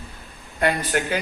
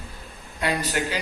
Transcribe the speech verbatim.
And second